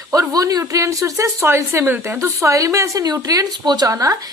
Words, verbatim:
और वो न्यूट्रिएंट्स फिर से सॉइल से मिलते हैं। तो सॉइल में ऐसे न्यूट्रिएंट्स पहुंचाना